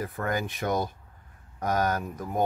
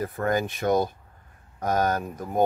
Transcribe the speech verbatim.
differential and the